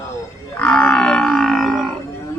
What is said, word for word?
Oh.